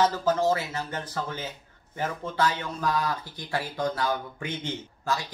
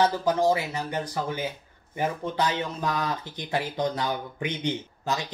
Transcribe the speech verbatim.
Panoorin hanggang sa huli. Meron po tayong makikita rito na freebie.